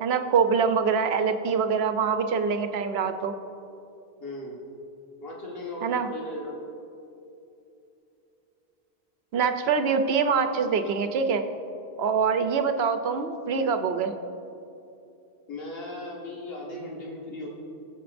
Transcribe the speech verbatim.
है ना, कोबलम वगैरह, एलेपी वगैरह, वहां भी चल लेंगे टाइम रहा तो। हम्म, वहाँ चल लेंगे, वहाँ है ना, तो सही रहेगा। नेचुरल ब्यूटी है वहां, अच्छे से देखेंगे, ठीक है। और ये बताओ तुम फ्री कब होगे? मैं अभी आधे घंटे में फ्री हो।